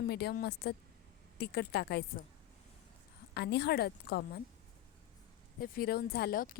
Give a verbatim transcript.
Medium मस्त तिखट टाकायचं आणि हळद कॉमन. ते फिरवून झालं की